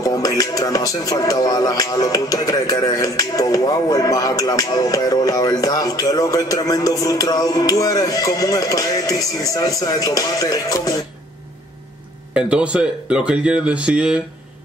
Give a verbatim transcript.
Con mis letras no hacen falta balas, jalo. Tú te crees que eres el tipo guau, el más aclamado, pero la verdad, usted lo que es tremendo frustrado. Tú eres como un espagueti sin salsa de tomate, eres como... Entonces, lo que él quiere decir es